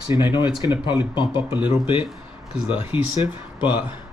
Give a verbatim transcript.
And I know it's going to probably bump up a little bit because of the adhesive, but